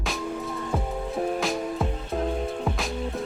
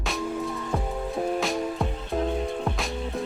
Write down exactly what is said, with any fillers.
(no speech)